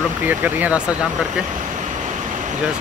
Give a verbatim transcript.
Problem create कर रही हैं रास्ता जाम करके। जैसे